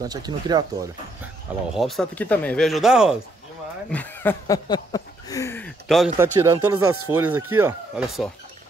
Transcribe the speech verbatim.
aqui no criatório. Olha lá, o Robson tá aqui também. Vem ajudar, Robson? Demais. Então a gente tá tirando todas as folhas aqui, ó. Olha só.